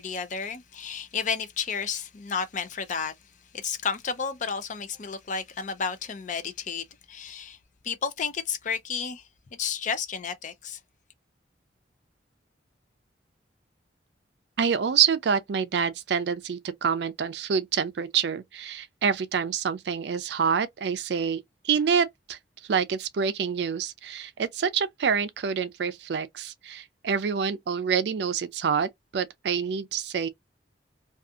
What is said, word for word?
the other, even if chair's not meant for that. It's comfortable, but also makes me look like I'm about to meditate. People think it's quirky. It's just genetics. I also got my dad's tendency to comment on food temperature. Every time something is hot, I say, in it, like it's breaking news. It's such a parent couldn't reflex. Everyone already knows it's hot, but I need to say